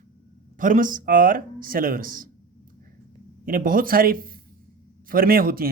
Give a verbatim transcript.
firms और sellers, यानी बहुत सारी फर्में होती हैं